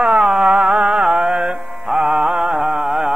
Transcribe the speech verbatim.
啊